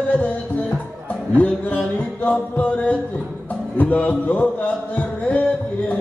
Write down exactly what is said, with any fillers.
vedete, il granito florece, y las hojas se requieren.